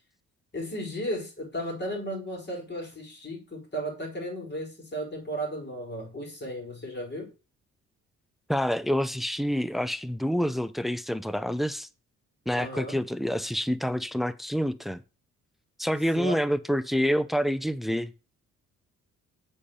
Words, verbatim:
Esses dias eu tava até lembrando de uma série que eu assisti, que eu tava até querendo ver se saiu temporada nova. Os cem, você já viu? Cara, eu assisti, acho que duas ou três temporadas. Na época que eu Aham. t- assisti, tava tipo na quinta. Só que eu não Eu, lembro porque eu parei de ver.